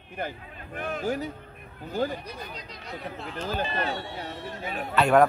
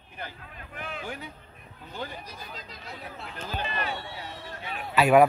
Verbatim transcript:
Mira ahí. ¿Duele? ¿No duele? Porque te duele la. Ahí va la